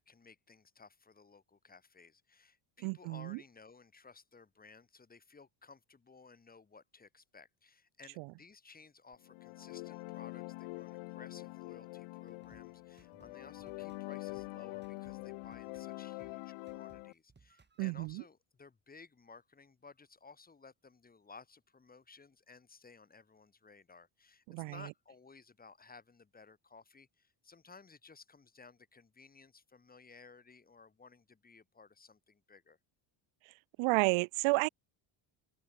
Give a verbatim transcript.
can make things tough for the local cafes. People Mhm. already know and trust their brand, so they feel comfortable and know what to expect. And Sure. these chains offer consistent products, they run aggressive loyalty programs, and they also keep prices lower because they buy in such huge quantities. And Mhm. also, their big marketing budgets also let them do lots of promotions and stay on everyone's radar. It's not Right. always about having the better coffee. Sometimes it just comes down to convenience, familiarity, or wanting to be a part of something bigger. Right. So I